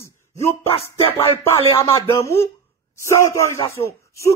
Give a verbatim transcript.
Yon pasteur pral parler à madame ou sans autorisation.